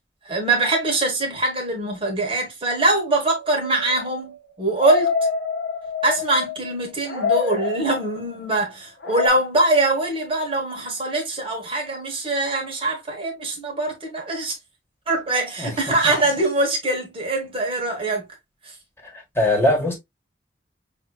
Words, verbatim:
ما بحبش اسيب حاجة للمفاجآت، فلو بفكر معاهم وقلت اسمع الكلمتين دول لما، ولو بقى يا ويلي بقى لو ما حصلتش او حاجة مش مش عارفة ايه، مش نبرت نقش. انا دي مشكلتي، انت ايه رأيك؟ آه لا بص